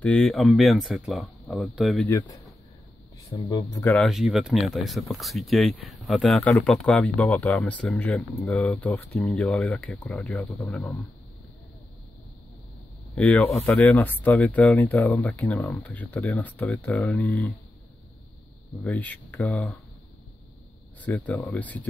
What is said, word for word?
ty ambient světla, ale to je vidět, když jsem byl v garáži ve tmě, tady se pak svítějí, ale to je nějaká doplatková výbava, to já myslím, že to v týmu dělali taky, akorát, že já to tam nemám. Jo, a tady je nastavitelný, to já tam taky nemám, takže tady je nastavitelný vejška světel, aby svítil